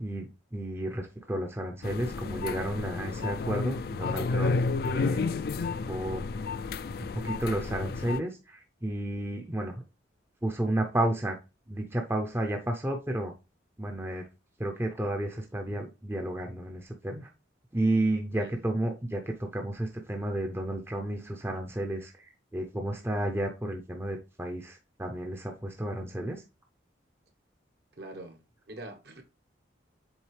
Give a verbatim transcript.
y, y respecto a los aranceles, como llegaron a ese acuerdo, ahora un poquito los aranceles y bueno, puso una pausa. Dicha pausa ya pasó, pero bueno, eh, creo que todavía se está dia- dialogando en ese tema. Y ya que tomo, ya que tocamos este tema de Donald Trump y sus aranceles, eh, ¿cómo está allá por el tema de tu país? ¿También les ha puesto aranceles? Claro, mira,